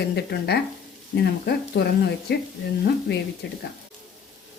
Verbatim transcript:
വെന്തിട്ടുണ്ട്. ഇനി നമുക്ക് തുറന്ന് വെച്ച് ഇതൊന്ന് വേവിച്ചെടുക്കാം.